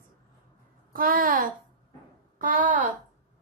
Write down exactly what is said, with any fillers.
قاف قاف